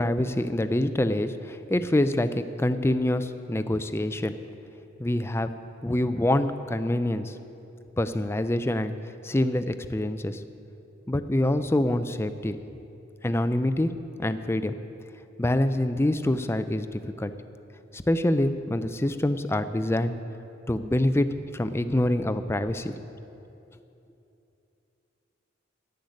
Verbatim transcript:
Privacy in the digital age, it feels like a continuous negotiation. We have we want convenience, personalization and seamless experiences. But we also want safety, anonymity and freedom. Balancing these two sides is difficult, especially when the systems are designed to benefit from ignoring our privacy.